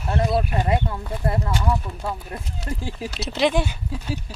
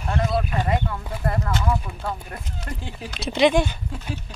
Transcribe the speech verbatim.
Ano går terra i kamp, så kan jag ha på kamp.